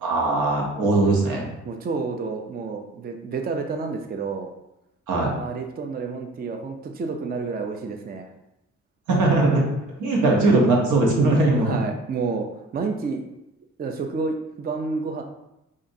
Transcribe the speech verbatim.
ああ、王道ですね。もうちょうど、もうベ、ベタベタなんですけど、ああ、はリプトンのレモンティーは本当中毒になるぐらい美味しいですね。い。だから中毒になってそうですよね、もう。はい。もう、毎日、食後、晩ご飯